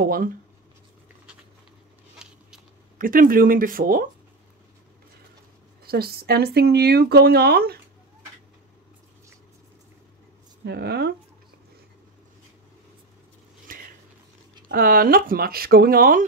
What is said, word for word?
one. It's been blooming before. Is there anything new going on? Yeah. Uh, not much going on.